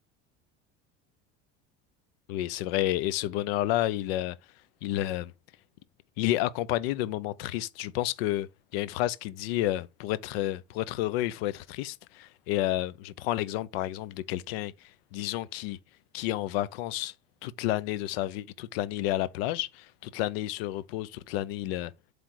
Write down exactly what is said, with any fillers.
Oui, c'est vrai. Et ce bonheur-là, il, euh, il, euh, il est accompagné de moments tristes. Je pense que il y a une phrase qui dit euh, pour être euh, pour être heureux, il faut être triste. Et euh, je prends l'exemple, par exemple, de quelqu'un, disons, qui qui est en vacances toute l'année de sa vie. Toute l'année, il est à la plage. Toute l'année, il se repose. Toute l'année, il euh,